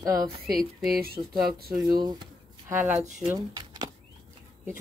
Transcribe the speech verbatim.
a fake page to talk to you, holler at you.